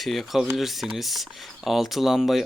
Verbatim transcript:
yakabilirsiniz. altı lambayı